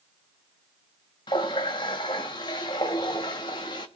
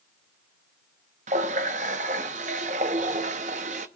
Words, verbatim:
(no speech)